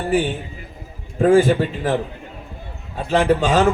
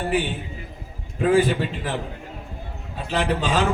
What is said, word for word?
ప్రవేశపెట్టినారు. అట్లాంటి మహాను